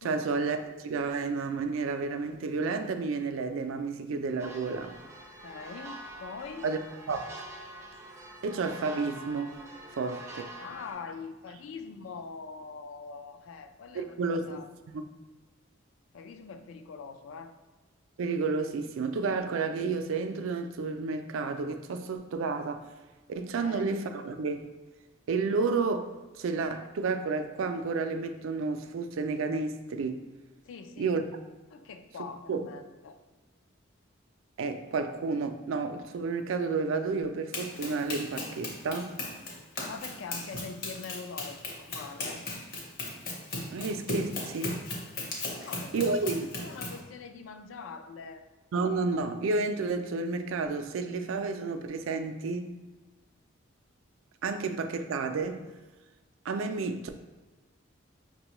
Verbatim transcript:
Cioè sono allergica in una maniera veramente violenta e mi viene l'edema, mi si chiude la gola. Ok, poi? E c'ho il favismo forte. Ah, il favismo. Eh, quella è una cosa. Pericolosissimo. Il favismo è pericoloso, eh? Pericolosissimo. Tu calcola che io se entro nel supermercato che c'ho sotto casa e c'hanno le fave e loro ce l'ha, tu calcola che qua ancora le mettono sfuse nei canestri. Sì, Io sì, anche qua sotto ovviamente. è qualcuno, no, il supermercato dove vado io per fortuna le impacchetta. Ma perché anche nel P N L uno è uguale? Ma che scherzi? No, Io secondo me è solo una questione di mangiarle. no, no, no, io entro nel supermercato, se le fave sono presenti, anche impacchettate, a me mi,